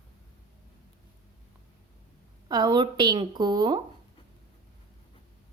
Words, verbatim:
और टिंकू